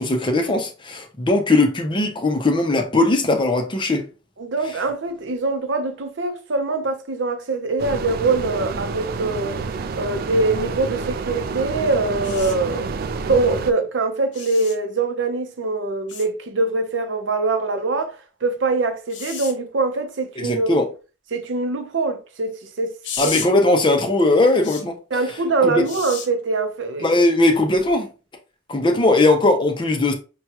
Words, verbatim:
secret défense. Donc que le public ou que même la police n'a pas le droit de toucher. Donc, en fait, ils ont le droit de tout faire seulement parce qu'ils ont accédé à des rôles euh, avec euh, euh, des niveaux de sécurité, euh, qu'en que- qu'en fait, les organismes euh, les- qui devraient faire valoir la loi peuvent pas y accéder. Donc, du coup, en fait, c'est une, Exactement. c'est une loophole. C'est c'est- c'est- Ah mais complètement, c'est un trou, euh, ouais, ouais, complètement. c'est un trou dans la Complètement. loi, en fait. Et en fait, Bah, et- mais complètement. Complètement. Et encore, en plus de